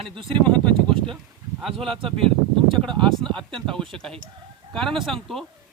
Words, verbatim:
आणि दुसरी महत्त्वाची गोष्ट, आझोलाचा बेड तुमच्याकडे असणं अत्यंत आवश्यक आहे. कारण सांगतो,